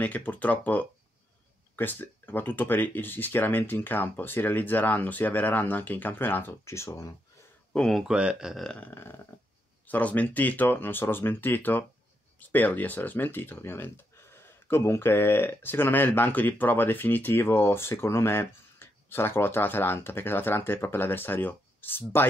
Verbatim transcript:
che purtroppo queste, soprattutto per gli schieramenti in campo, si realizzeranno, si avvereranno anche in campionato, ci sono. Comunque eh, sarò smentito, non sarò smentito, spero di essere smentito ovviamente. Comunque secondo me il banco di prova definitivo, secondo me, sarà quello tra l'Atalanta, perché l'Atalanta è proprio l'avversario sbagliato